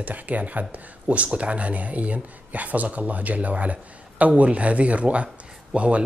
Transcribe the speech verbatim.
تحكي عن حد واسكت عنها نهائيا، يحفظك الله جل وعلا. أول هذه الرؤى وهو